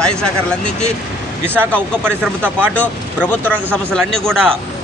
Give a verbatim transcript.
సహాయ సహకారాలు అందించి విశాఖ ఉక్కు పరిశ్రమతో పాటు ప్రభుత్వ రంగ సంస్థలన్నీ కూడా